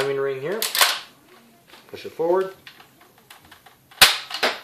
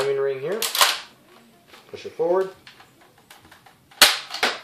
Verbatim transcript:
ring here. Push it forward.